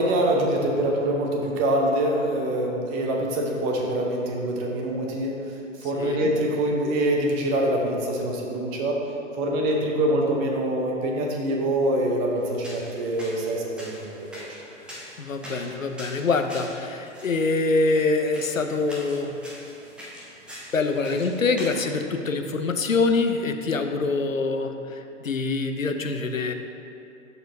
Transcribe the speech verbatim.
Raggiunge temperature molto più calde, ehm, e la pizza ti cuoce veramente in due tre minuti. Forno Sì. elettrico e devi girare la pizza se no si brucia. Forno elettrico è molto meno impegnativo e la pizza ci mette sei sette minuti a cuoce. Va bene, va bene. Guarda, ehm, è stato bello parlare con te, grazie per tutte le informazioni e ti auguro di di raggiungere